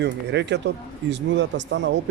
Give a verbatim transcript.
Вереќето, изнудата стана опит